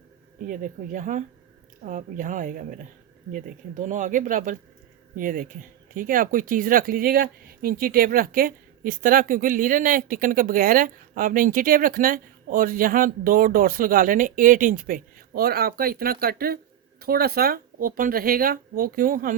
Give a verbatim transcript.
ये देखो यहाँ आप यहाँ आएगा मेरा, ये देखें दोनों आगे बराबर, ये देखें ठीक है। आप कोई चीज़ रख लीजिएगा इंची टेप रख के इस तरह, क्योंकि लीलन है टिकन के बगैर है, आपने इंची टेप रखना है और यहाँ दो डॉट्स लगा लेने एट इंच पे, और आपका इतना कट थोड़ा सा ओपन रहेगा। वो क्यों, हम